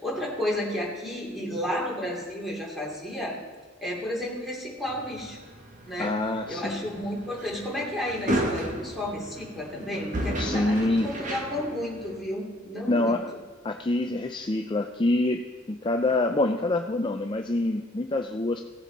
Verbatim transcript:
Outra coisa que aqui e lá no Brasil eu já fazia é, por exemplo, reciclar o lixo, né? Ah, Eu sim. acho muito importante. Como é que é aí na Espanha? O pessoal recicla também? Porque aqui, na- aqui em Sim. Portugal não muito, viu? Não Não, a- muito. aqui recicla, aqui em cada, bom, em cada rua não, né? Mas em muitas ruas